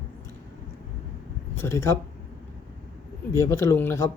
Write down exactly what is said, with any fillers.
สวัสดีครับเบียร์พัทลุงนะครับ